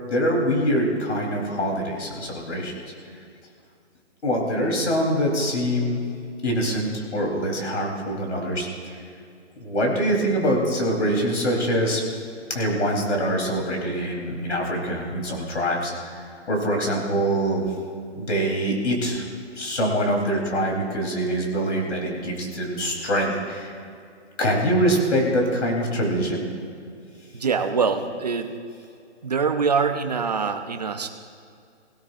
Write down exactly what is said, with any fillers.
There are weird kind of holidays and celebrations. Well, there are some that seem innocent or less harmful than others. What do you think about celebrations such as uh, ones that are celebrated in, in Africa in some tribes, or for example, they eat someone of their tribe because it is believed that it gives them strength? Can you respect that kind of tradition? Yeah, well, it, there we are in a in a